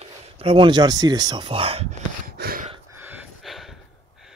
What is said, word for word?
But I wanted y'all to see this so far.